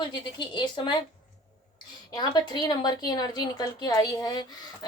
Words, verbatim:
जी देखिए इस समय यहाँ पे थ्री नंबर की एनर्जी निकल के आई है।